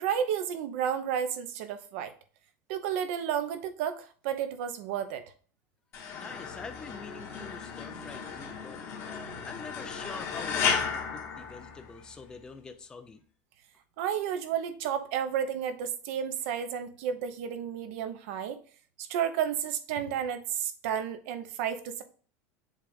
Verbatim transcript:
Tried using brown rice instead of white. Took a little longer to cook, but it was worth it. Nice. I've been meaning to stir fry too, but uh, I'm never sure how to cook the vegetables so they don't get soggy. I usually chop everything at the same size and keep the heating medium high. Stir consistent and it's done in five to